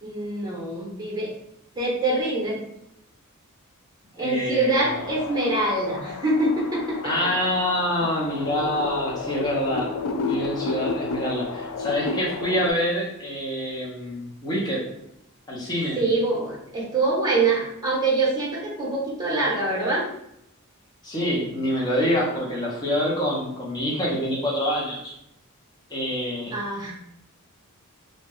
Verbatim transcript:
No, vive. ¿Te, te rindes? En Ciudad Eh, Esmeralda. ah, mirá, sí es verdad. Vive en Ciudad Esmeralda. ¿Sabés que fui a ver eh, Wicked al cine? Sí, bu- estuvo buena, aunque yo siento que fue un poquito larga, ¿verdad? Sí, ni me lo digas porque la fui a ver con, con mi hija que tiene cuatro años. Eh, Ah,